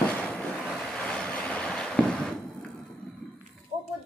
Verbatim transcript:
(no speech)